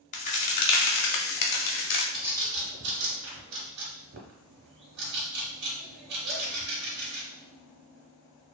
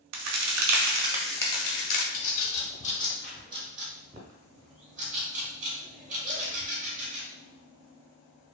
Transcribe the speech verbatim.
(no speech)